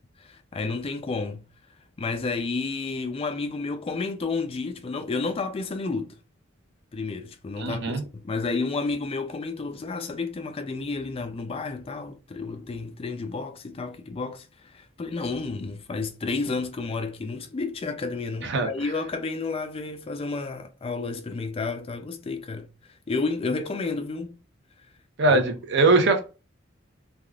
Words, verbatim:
Aí não tem como. Mas aí um amigo meu comentou um dia, tipo, não, eu não tava pensando em luta. Primeiro, tipo, eu não tava Uhum. pensando. Mas aí um amigo meu comentou, ah, sabia que tem uma academia ali na- no bairro e tal? Tre- eu tenho treino de boxe e tal, kickboxe. Falei, não, não faz três anos que eu moro aqui, não sabia que tinha academia, não. Aí eu acabei indo lá ver, fazer uma aula experimental e tal, eu gostei, cara. Eu, eu recomendo, viu? Verdade. Eu já.